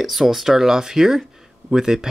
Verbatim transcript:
So I'll start it off here with a